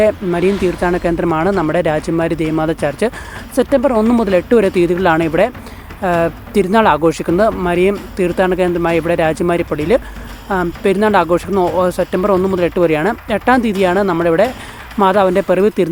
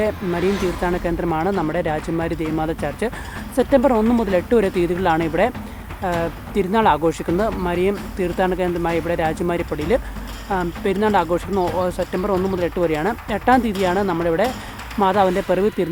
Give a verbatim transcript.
Marine തീർത്ഥാടന കേന്ദ്രമാണ് നമ്മുടെ രാജകുമാരി ദേവമാത ചർച്ച്. സെപ്റ്റംബർ ഒന്ന് മുതൽ എട്ട് വരെ തീയതികളിലാണ് ഇവിടെ തിരുനാൾ ആഘോഷിക്കുന്നത്. മരിയം തീർത്ഥാടന കേന്ദ്രമായി ഇവിടെ രാജകുമാരി പടിയിൽ പെരുന്നാൾ ആഘോഷിക്കുന്നത് സെപ്റ്റംബർ ഒന്ന് മുതൽ എട്ട് വരെയാണ്. എട്ടാം തീയതിയാണ് നമ്മുടെ ഇവിടെ മാതാവിൻ്റെ പിറവി തിരുനാൾ